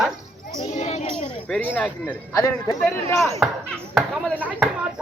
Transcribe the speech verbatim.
பெரிய நாய்க்கினர் அது எனக்கு தெரியுதா? நமது நாய்க்கு